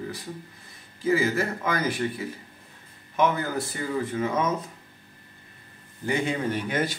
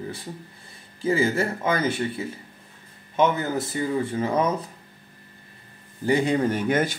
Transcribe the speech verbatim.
yapıyorsun. Geriye de aynı şekil havyanın sivri ucunu al. Lehimine geç.